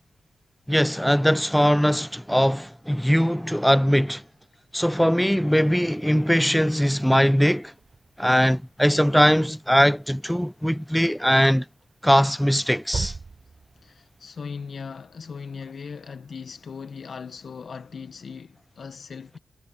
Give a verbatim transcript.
Yes, and that's honest of you to admit. So for me, maybe impatience is my nick, and I sometimes act too quickly and cause mistakes. So in a so in a way, uh, the story also uh, teaches you a self